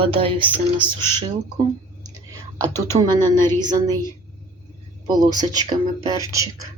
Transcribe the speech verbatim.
Вкладаю все на сушилку, а тут у мене нарізаний полосочками перчик.